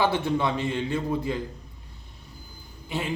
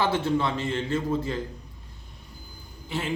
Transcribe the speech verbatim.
তাদের জন্য আমি লেবু দিয়ে